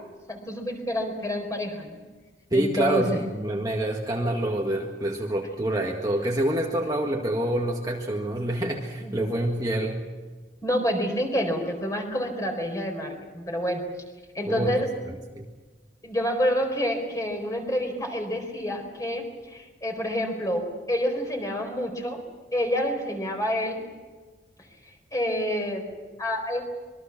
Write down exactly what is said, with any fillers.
Exacto, supiste que eran, que eran pareja. Sí, claro, sí, Entonces, me- mega escándalo de, de su ruptura y todo, que según esto Raúl le pegó los cachos, ¿no? Le, le fue infiel. no, pues dicen que no, que fue más como estrategia de marketing, pero bueno. Puede Entonces, ser, sí. yo me acuerdo que, que en una entrevista él decía que, eh, por ejemplo, ellos enseñaban mucho, ella le enseñaba a él eh, a,